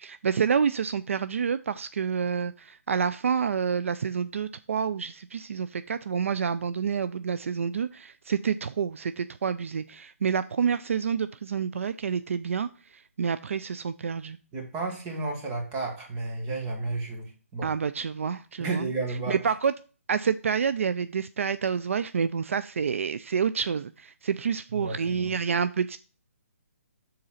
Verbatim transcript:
Bah, c'est là où ils se sont perdus, eux, parce que euh, à la fin, euh, la saison deux trois ou je sais plus s'ils ont fait quatre bon, moi j'ai abandonné au bout de la saison deux c'était trop, c'était trop abusé. Mais la première saison de Prison Break, elle était bien, mais après ils se sont perdus. Je pense qu'ils ont fait la carte, mais j'ai jamais vu. Ah Bon, bah tu vois, tu vois. Mais également. par contre, à cette période, il y avait Desperate Housewives, mais bon, ça c'est c'est autre chose. C'est plus pour rire, D'accord. il y a un petit